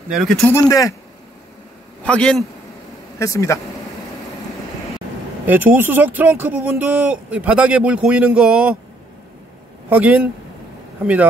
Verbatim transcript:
네, 이렇게 두 군데 확인했습니다. 네, 조수석 트렁크 부분도 바닥에 물 고이는 거 확인합니다.